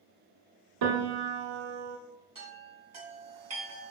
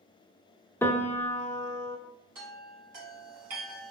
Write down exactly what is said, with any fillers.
(no speech)